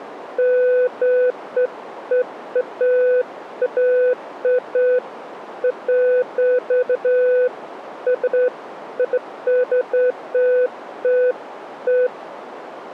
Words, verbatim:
(no speech)